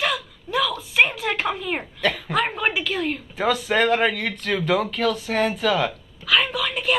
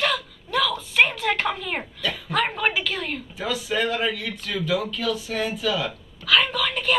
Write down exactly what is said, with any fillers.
Stop! No! Santa, come here! I'm going to kill you! Don't say that on YouTube. Don't kill Santa. I'm going to kill